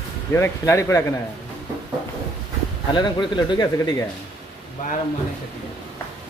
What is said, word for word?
ये वाला खिलाड़ी पड़ा करना है अलग रंग कुड़ी के लड्डू क्या से कटी गया बारह महीने कटी